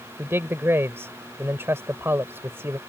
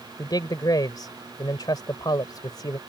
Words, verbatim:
We dig the graves, and then trust the polyps with